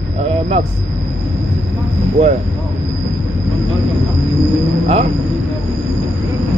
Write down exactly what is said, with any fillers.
Euh, Max. Ouais. Hein?